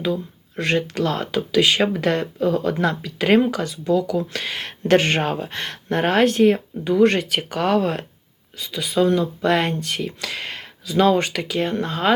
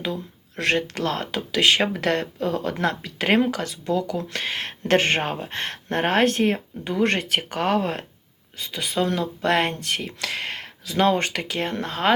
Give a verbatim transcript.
житла, тобто ще буде одна підтримка з боку держави. Наразі дуже цікаве стосовно пенсій. Знову ж таки, нагадую,